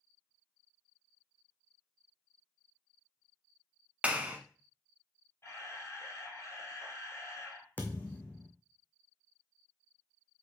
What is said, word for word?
(no speech)